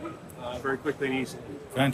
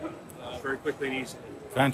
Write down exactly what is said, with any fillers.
very quickly and easily.